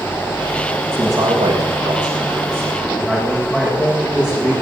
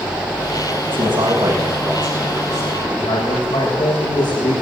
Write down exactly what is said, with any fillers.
since I like, and I make my home this week.